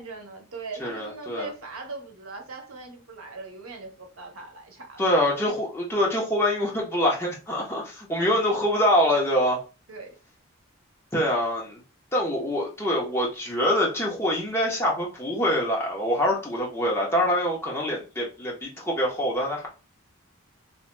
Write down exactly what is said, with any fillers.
着呢，对，他能不能被罚都不知道，下次万一就不来了，永远就喝不到他的奶茶了。对啊，这货对啊，这货万一永远不来呢，我们永远都喝不到了就。对。对啊，但我我对我觉得这货应该下回不会来了，我还是赌他不会来，当然他有可能脸脸脸皮特别厚，但他还。